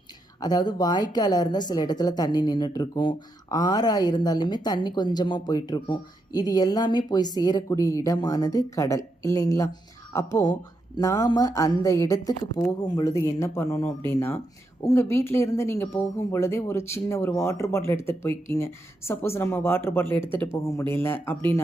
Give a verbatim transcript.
அதாவது வாய்க்காலாக இருந்தால் சில இடத்துல தண்ணி நின்றுட்டுருக்கும், ஆறாக இருந்தாலுமே தண்ணி கொஞ்சமாக போயிட்டுருக்கும். இது எல்லாமே போய் சேரக்கூடிய இடமானது கடல் இல்லைங்களா? அப்போது நாம் அந்த இடத்துக்கு போகும் பொழுது என்ன பண்ணணும் அப்படின்னா, உங்கள் வீட்டில் இருந்து நீங்கள் போகும் பொழுதே ஒரு சின்ன ஒரு வாட்டர் பாட்டில் எடுத்துகிட்டு போய்க்கிங்க. சப்போஸ் நம்ம வாட்டர் பாட்டில் எடுத்துகிட்டு போக முடியல அப்படின்னா